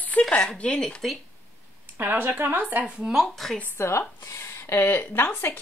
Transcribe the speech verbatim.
super bien été. Alors, je commence à vous montrer ça. Euh, dans ce